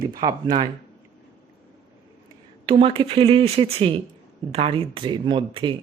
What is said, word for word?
ভাবনায়। তোমাকে ফেলে এসেছি দারিদ্র্যের মধ্যে।